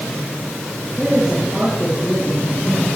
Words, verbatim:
There is a pocket living